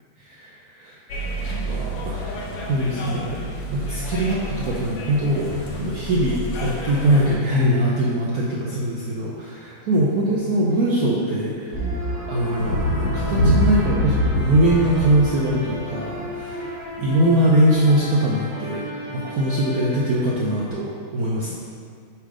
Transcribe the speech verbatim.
付き合いとかって本当、日々やっていかないといけないんだなっていうのもあったりとかするんですけど、でも本当にその文章って、あの、形になれば無限の可能性があるというか、いろんな練習の仕方もあって、まあ、この仕事やっててよかったなと思います。